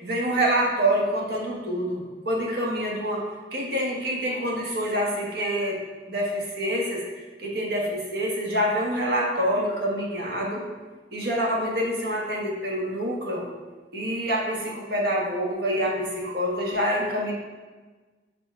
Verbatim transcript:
Vem um relatório contando tudo. Quando encaminha de uma. Quem tem, quem tem condições assim, quem é deficiências, quem tem deficiências, já vem um relatório encaminhado e geralmente eles são atendidos pelo núcleo e a psicopedagoga e a psicóloga já encaminham